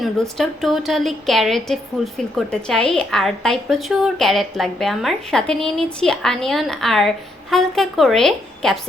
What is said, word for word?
নুডলসটা টোটালি ক্যারেটে ফুলফিল করতে চাই, আর তাই প্রচুর ক্যারেট লাগবে আমার। সাথে নিয়ে নিচ্ছি অনিয়ন আর হালকা করে ক্যাপসিকাম।